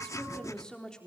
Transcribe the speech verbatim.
spoke to them with so much